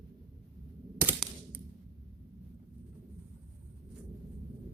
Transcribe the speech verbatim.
(no speech)